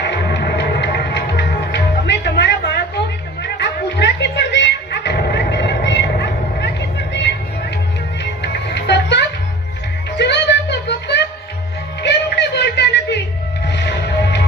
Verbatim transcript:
અમે તમારા બાળકો આ કૂતરાથી પણ ગયા, આ કૂતરાથી પણ ગયા, આ કૂતરાથી પણ ગયા. પપ્પા જવાબ આપો પપ્પા, કેમ કઈ બોલતા નથી?